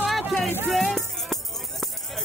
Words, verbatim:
I can't sing.